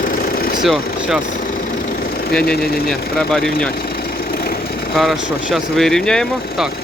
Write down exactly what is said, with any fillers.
Все, зараз. Ні-ні-ні, треба рівняти. Хорошо, зараз вирівняємо. Так.